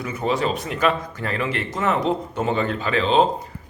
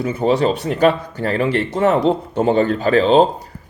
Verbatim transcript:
교과서에 없으니까 그냥 이런 게 있구나 하고 넘어가길 바래요.